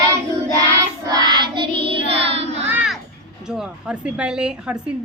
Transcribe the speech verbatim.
જુદા સ્વાદની રમત. જો હર્ષિભાઈ હર્ષિભાઈ